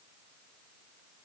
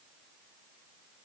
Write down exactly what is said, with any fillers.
(no speech)